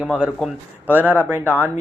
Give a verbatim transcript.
அதிகமாக இருக்கும். பதினாறாம் பாயிண்ட் ஆன்மீக